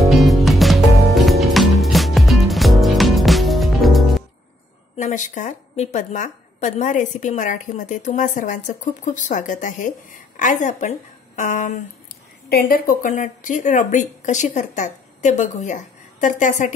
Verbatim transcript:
नमस्कार, मी पद्मा पद्मा रेसिपी मराठीमध्ये तुम्हा सर्वांचं खूप खूप स्वागत आहे। आज आपण टेंडर कोकोनटची रबडी कशी करतात ते बघूया। तर त्यासाठी